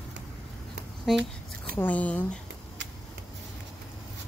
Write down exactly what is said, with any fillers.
See, it's clean.